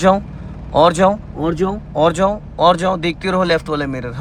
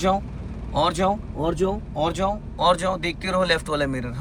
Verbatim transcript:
जाऊं और जाऊं और जाऊं और जाऊं और जाऊं देखते रहो लेफ्ट वाले मिरर।